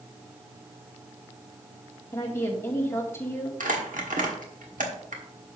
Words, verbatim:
Can I be of any help to you?